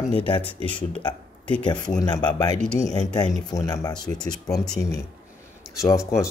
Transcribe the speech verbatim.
that it should take a phone number, but I didn't enter any phone number, so it is prompting me. So of course,